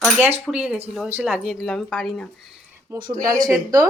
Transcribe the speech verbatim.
আর gas ফুরিয়ে গেছিলো, এসে লাগিয়ে দিলাম, আমি পারি না। মসুর ডাল সেদ্ধ,